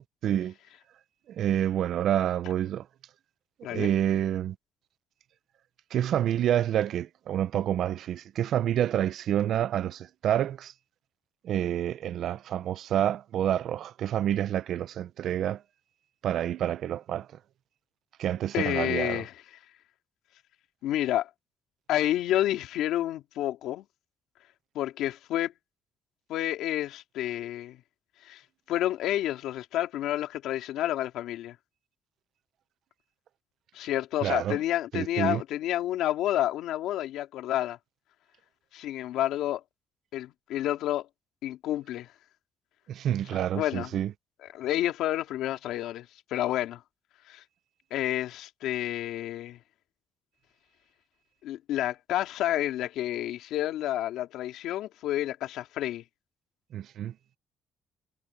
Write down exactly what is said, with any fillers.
Sí. Eh, bueno, ahora voy yo. Dale. Eh, ¿Qué familia es la que, una un poco más difícil, qué familia traiciona a los Starks eh, en la famosa boda roja? ¿Qué familia es la que los entrega para ahí para que los maten? Que antes eran Eh, aliados. Mira, ahí yo difiero un poco porque fue, fue este, fueron ellos los Stark primero los que traicionaron a la familia, ¿cierto? O sea, Claro, tenían, sí, sí. tenían, tenían una boda, una boda ya acordada. Sin embargo, el, el otro incumple. O sea, Claro, sí, bueno, sí. ellos fueron los primeros traidores, pero bueno, este, la casa en la que hicieron la, la traición fue la casa Frey. Ujú.